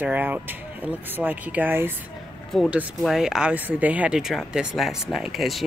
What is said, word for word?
They're out. It looks like, you guys, full display. Obviously, they had to drop this last night because, you